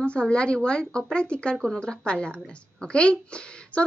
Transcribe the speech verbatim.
vamos a hablar igual o practicar con otras palabras, ¿ok? So